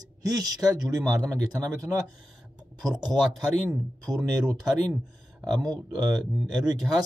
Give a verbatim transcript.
هیچ کس جلوی مردم گرفته نمیتونه. پرقوت‌ترین، پرنیروترین نیرویی که هست